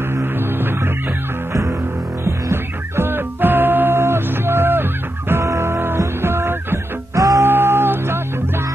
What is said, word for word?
(no speech)